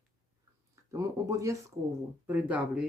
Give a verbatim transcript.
Тому обов'язково придавлюємо.